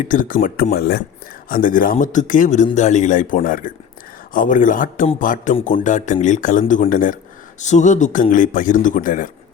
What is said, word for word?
வீட்டிற்கு மட்டுமல்ல, அந்த கிராமத்துக்கே விருந்தாளிகளாய் போனார்கள். அவர்கள் ஆட்டம் பாட்டம் கொண்டாட்டங்களில் கலந்து கொண்டனர், சுக துக்கங்களை பகிர்ந்து கொண்டனர்.